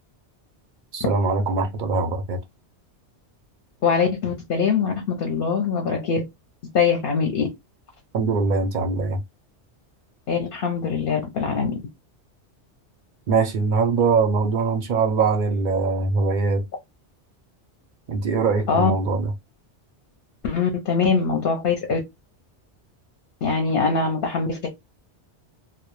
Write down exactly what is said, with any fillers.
السلام عليكم ورحمة الله وبركاته. وعليكم السلام ورحمة الله وبركاته. ازيك عامل ايه؟ الحمد لله، أنت عاملة إيه؟ إيه، الحمد لله رب العالمين. ماشي، النهاردة موضوعنا إن شاء الله عن الهوايات. أنت إيه رأيك في اه. الموضوع ده؟ أمم، تمام، موضوع كويس قوي. يعني انا متحمسة.